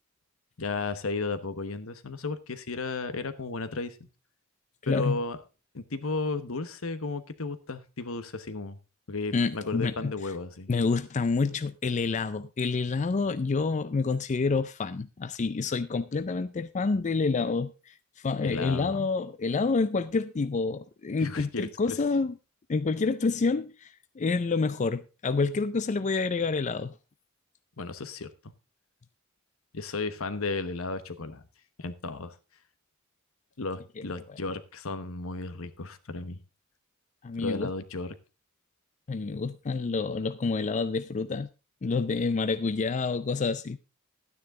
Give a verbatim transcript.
Ya se ha ido de a poco yendo eso, no sé por qué, si era, era como buena tradición. Claro. Pero en tipo dulce, como, ¿qué te gusta? Tipo dulce así como, porque Mm, me acordé del pan me, de huevo así. me gusta mucho el helado. El helado yo me considero fan, así, soy completamente fan del helado. Fa- eh, Helado, helado, helado de cualquier tipo, en cualquier cualquier expresión. cosa, en cualquier expresión, es lo mejor. A cualquier cosa le voy a agregar helado. Bueno, eso es cierto. Yo soy fan del helado de chocolate, en todos. Los, Ay, qué los bueno. York son muy ricos para mí. A mí Los me gusta, helados York. a mí me gustan los, los como helados de fruta, los de maracuyá o cosas así.